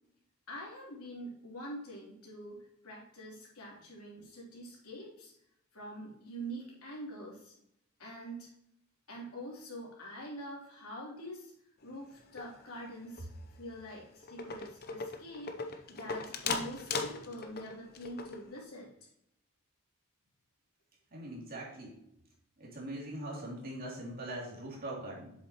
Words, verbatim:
I have been wanting to practice capturing cityscapes from unique angles, and and also I love how these rooftop gardens feel like secret escape that most people never think to visit. I mean, exactly. It's amazing how something as simple as rooftop garden